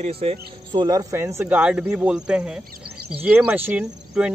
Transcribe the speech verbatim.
इसे solar fence guard भी बोलते हैं। ये मशीन